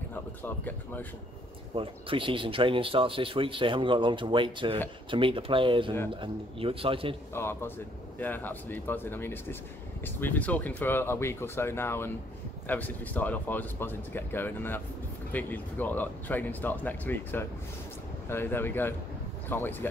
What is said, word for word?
help the club get promotion. Well, pre-season training starts this week, so you haven't got long to wait to, yeah. to meet the players, and, yeah. and you excited? Oh, I'm buzzing. Yeah, absolutely buzzing. I mean, it's, it's, it's we've been talking for a, a week or so now, and ever since we started off, I was just buzzing to get going, and then I've completely forgot that training starts next week. So uh, there we go. Can't wait to get